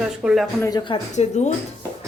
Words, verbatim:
শেষ করলে এখন এই যে খাচ্ছে দুধ।